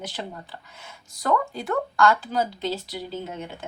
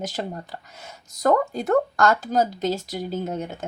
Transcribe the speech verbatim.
ಇಷ್ಟು ಮಾತ್ರ. ಸೊ ಇದು ಆತ್ಮದ ಬೇಸ್ಡ್ ರೀಡಿಂಗ್ ಆಗಿರುತ್ತೆ.